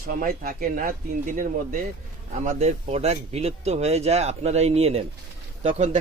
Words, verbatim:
সময় থাকে না, তিন দিনের মধ্যে আমাদের প্রোডাক্ট বিলুপ্ত হয়ে যায়, আপনারাই নিয়ে নেন, তখন